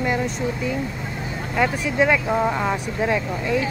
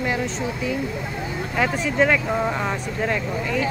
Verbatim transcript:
Meron shooting. Ito si Direk, oh. Ah, si Direk, oh.